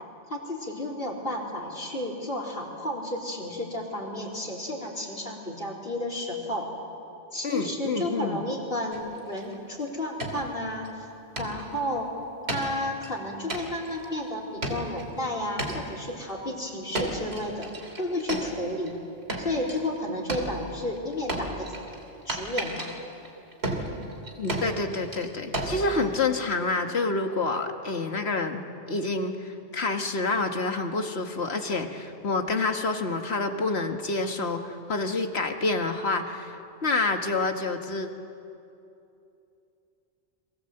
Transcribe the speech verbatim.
他自己又没有办法去做好控制情绪这方面，显现他情商比较低的时候，其实就很容易跟人出状况啊，然后他可能就会慢慢变得比较冷淡呀，或者是逃避情绪之类的，不会去处理，所以最后可能就会导致一面倒的局面。嗯，对对对对对，其实很正常啦。就如果诶那个人已经开始让我觉得很不舒服，而且我跟他说什么他都不能接受或者是改变的话，那久而久之